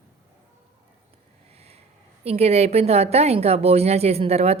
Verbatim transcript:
ఇంకా ఇది అయిపోయిన తర్వాత ఇంకా భోజనాలు చేసిన తర్వాత